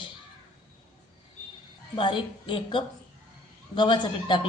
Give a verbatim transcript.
बारीक एक कप गव्हाचं पीठ टाकलं.